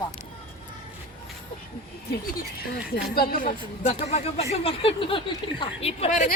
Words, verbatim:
இப்ப பாருங்க